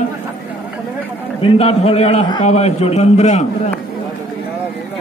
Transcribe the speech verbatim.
बिंदा ढोले वाला हकावा इस जोड़ी पंद्रह